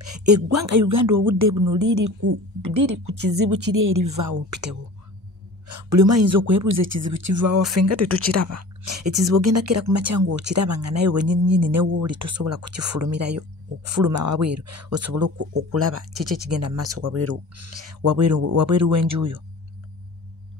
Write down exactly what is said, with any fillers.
eggwanga Uganda obudde buno liri ku liri ku kizibu kiri erivaawo mpitewo buli omu ayinza okwebuuza ekizibu kivaawo ffe nga tetukiraba ekizibu ogenda kera ku makyango okiraba nga naye wennyini ne wooli tosobola kukifulumirayo okufuluma wabweru osobola okulaba kiki ekigenda mu maaso wabweru wabweru wabweru w'enjuuyo